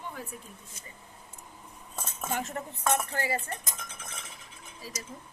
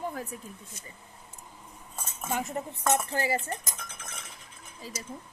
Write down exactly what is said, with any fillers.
হয়েছে কিন্তু খেতে। মাংসটা খুব সফট হয়ে গেছে, এই দেখুন।